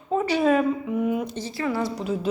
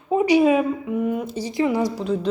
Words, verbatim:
Отже, які у нас будуть